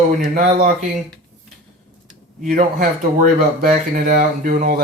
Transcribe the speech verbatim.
when you're nylocking, you don't have to worry about backing it out and doing all that.